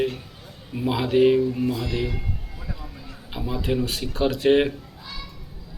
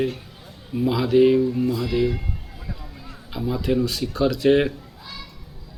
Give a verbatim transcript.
મહાદેવ મહાદેવ આ માથેનું શિખર છે